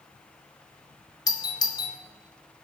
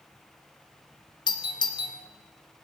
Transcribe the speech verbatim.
(no speech)